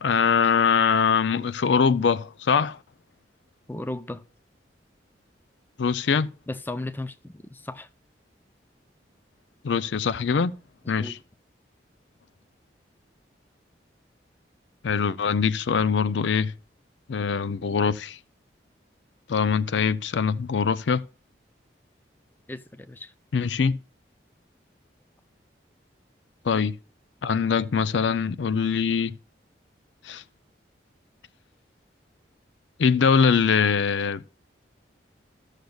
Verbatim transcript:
آه في أوروبا صح؟ في أوروبا. روسيا. بس عملتها مش صح. روسيا صح كده؟ ماشي. حلو، أديك سؤال برضو إيه آه جغرافي، طالما أنت إيه بتسألنا في الجغرافيا. اسأل يا باشا. ماشي. طيب عندك مثلا قول لي إيه الدولة اللي